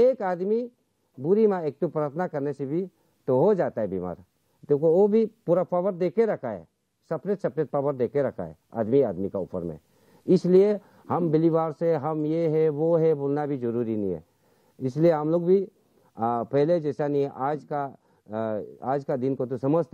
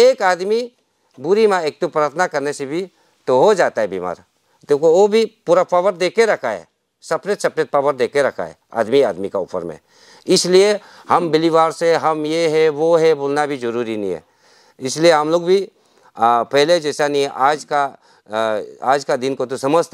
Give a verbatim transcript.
एक आदमी बुरी माँ एक तो प्रार्थना करने से भी तो हो जाता है बीमार। देखो वो भी पूरा पावर दे के रखा है, सेपरेट सेपरेट पावर दे के रखा है आदमी आदमी का ऊपर में। इसलिए हम बिलीवर से हम ये है वो है बोलना भी ज़रूरी नहीं है। इसलिए हम लोग भी आ, पहले जैसा नहीं है, आज का आ, आज का दिन को तो समझता